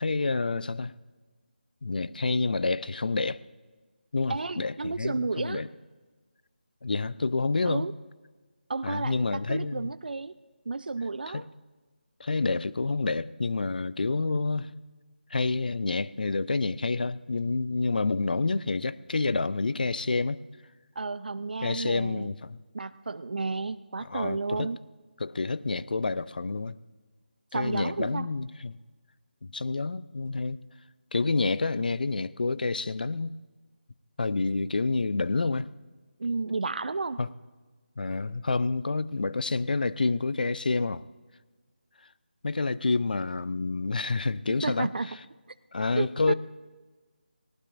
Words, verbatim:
thấy ờ, sao ta, nhạc hay nhưng mà đẹp thì không đẹp, đúng Ê, không, đẹp năm thì mươi thấy triệu cũng mũi không á. đẹp. Vậy hả, tôi cũng không biết luôn. Ừ, ông coi À lại nhưng mà các thấy clip gần nhất đi. Mấy triệu mũi thấy đó. thấy đẹp thì cũng không đẹp, nhưng mà kiểu hay, nhạc thì được cái nhạc hay thôi, nhưng nhưng mà bùng nổ nhất thì chắc cái giai đoạn mà với ca ét em á. Ờ, Hồng Nhan nè, ca ét em phải. Bạc Phận nè, quá trời Ờ, tôi thích, luôn. cực kỳ thích nhạc của bài Bạc Phận luôn á. Cái Sóng gió nhạc thì sao? đánh sóng gió cũng hay, kiểu cái nhạc á, nghe cái nhạc của ca ét em đánh hơi bị kiểu như đỉnh luôn á. Ừ, bị đã đúng không? Hả? À, hôm có bạn có xem cái livestream của ca ét em không, mấy cái livestream mà kiểu sao ta, à, có